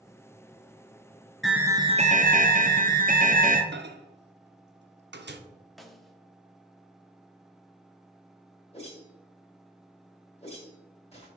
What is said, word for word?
(no speech)